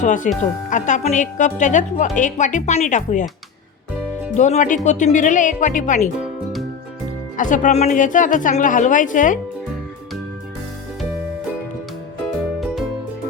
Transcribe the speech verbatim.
वास येतो. आता आपण एक कप त्याच्यात एक वाटी पाणी टाकूया. दोन वाटी कोथिंबीरला एक वाटी पाणी असं प्रमाण घ्यायचं. आता चांगलं हलवायचं आहे.